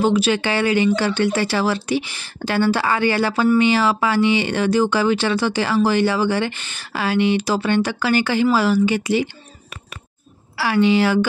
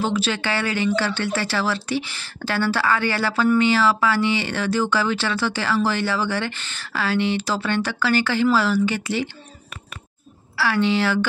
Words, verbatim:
Book जे काय reading करतील त्याच्यावरती. त्यानंतर आर्याला पण मी पाणी देऊ का विचारत होते आंघोळीला वगैरे, आणि तोपर्यंत कणिकही मळून घेतली. आणि